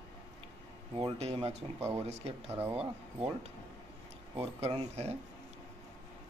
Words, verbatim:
voltage maximum power इसकी अठारह volt और करंट है